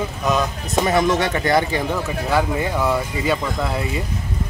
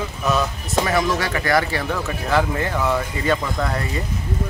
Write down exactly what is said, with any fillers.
इस समय हम लोग हैं कटिहार के अंदर और कटिहार में एरिया पड़ता है ये